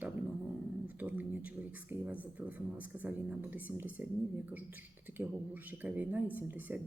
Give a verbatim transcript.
повномасштабного вторгнення чоловік з Києва зателефонував, сказав, війна буде сімдесят днів. Я кажу, що ти таке говориш, яка війна і сімдесят